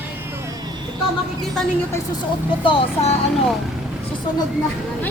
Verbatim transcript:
Ito, makikita ninyo tayo susuot ko to sa ano, susunod na.